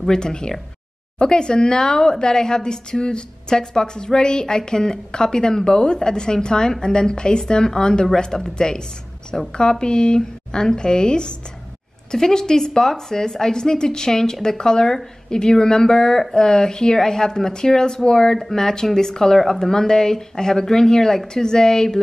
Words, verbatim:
written here. Okay, so now that I have these two text boxes ready, I can copy them both at the same time and then paste them on the rest of the days. So copy and paste. To finish these boxes, I just need to change the color. If you remember, uh, here I have the materials word matching this color of the Monday. I have a green here like Tuesday, blue